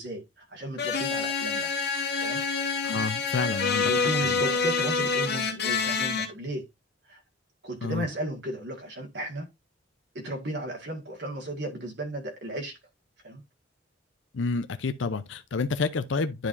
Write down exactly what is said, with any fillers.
ازاي عشان متربيين على افلامنا، فاهم؟ اه فعلا عندك حق. ومش بطلت واثق ايه طب ليه؟ كنت دايما اه اسالهم كده اقول لك عشان احنا اتربينا على افلامكم، افلام المصريه دي بالنسبه لنا ده العشق، فاهم؟ امم اكيد طبعا. طب انت فاكر طيب